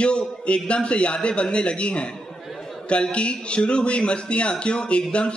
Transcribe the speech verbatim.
क्यों एकदम से यादें बनने लगी हैं, कल की शुरू हुई मस्तियां क्यों एकदम